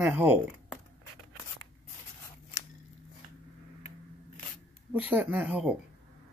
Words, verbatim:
that hole? What's that in that hole?